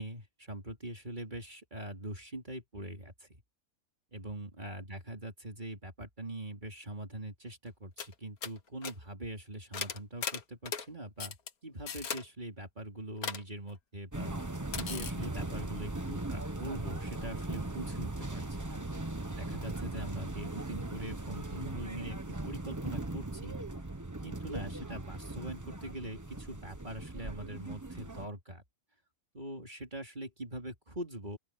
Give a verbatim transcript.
সম্প্রতি আসলে বেশ আ দুশ্চিন্তায় পড়ে গেছি। এবং আ দেখা যাচ্ছে যে এই ব্যাপারটা নিয়ে বেশ সমাধানের চেষ্টা করছি। কিন্তু কোনোভাবে আসলে সমাধানটাও করতে পারছি না বা কিভাবে যে আসলে এই ব্যাপারগুলো নিজের মধ্যে বা কি দিয়ে আসলে ব্যাপারগুলো একটু আ করব সেটা আসলে বুঝে উঠতে পারছি না। দেখা যাচ্ছে যে আমরা দীর্ঘদিন ধরে বন্ধু-বান্ধব মিলে একটি পরিকল্পনা করছি। কিন্তু না সেটা বাস্তবায়ন করতে গেলে কিছু ব্যাপার আসলে আমাদের মধ্যে দরকার। তো সেটা আসলে কিভাবে খুঁজবো